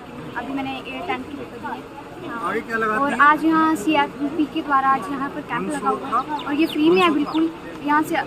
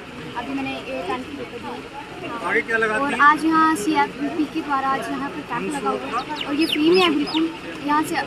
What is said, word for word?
अभी मैंने air camp के पेपर दिए और आज यहाँ सी आर पी के द्वारा आज यहाँ पर कैंप लगा हुआ है और ये फ्री में है बिल्कुल। यहाँ से